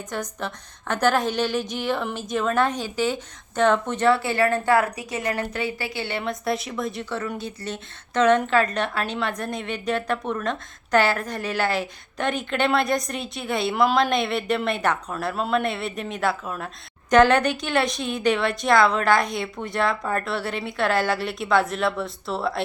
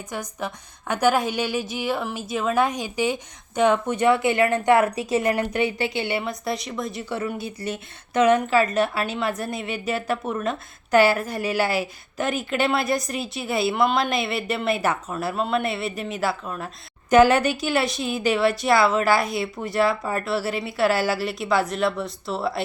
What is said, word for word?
असतं. आता राहिलेले जी मी जेवण आहे ते पूजा केल्यानंतर आरती केल्यानंतर इथे केले. मस्त अशी भजी करून घेतली, तळण काढलं आणि माझं नैवेद्य आता पूर्ण तयार झालेला आहे. तर इकडे माझ्या श्रीची घाई, मम्मा नैवेद्य मी दाखवणार, मम्मा नैवेद्य मी दाखवणार. त्याला देखील अशी देवाची आवड आहे. पूजा पाठ वगैरे मी करायला लागले की बाजूला बसतो.